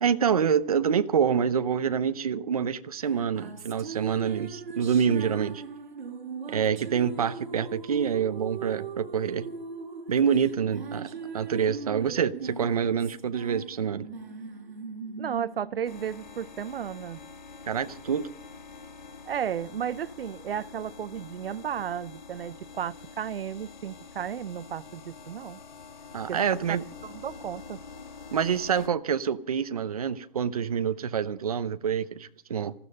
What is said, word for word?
É, então, eu, eu também corro, mas eu vou geralmente uma vez por semana, no final de semana ali, no domingo, geralmente. É que tem um parque perto aqui, aí é bom pra, pra correr. Bem bonito, né? A natureza e tal. E você, você corre mais ou menos quantas vezes por semana? Não, é só três vezes por semana. Caraca, isso tudo. É, mas assim, é aquela corridinha básica, né? De quatro quilômetros, cinco quilômetros, não passo disso não. Ah, Porque é, eu também. eu não dou conta. Mas a gente sabe qual que é o seu pace, mais ou menos? Quantos minutos você faz um quilômetro por aí, que eles costumam